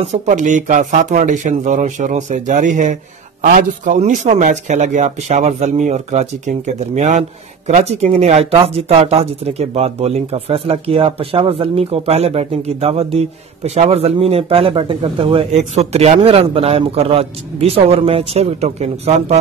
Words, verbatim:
Super league का सातवां addition जोरों शोरों से जारी है। आज उसका उन्नीसवां मैच खेला गया पेशावर ज़ल्मी और कराची किंग के दरमियान। कराची किंग ने आज टॉस जीता। टॉस जीतने के बाद बॉलिंग का फैसला किया। पेशावर ज़ल्मी को पहले बैटिंग की दावत दी। पेशावर ज़ल्मी ने पहले बैटिंग करते हुए एक सौ तिरानवे रन बनाए मुकर्रर बीस ओवर में छह विकेटों के नुकसान पर।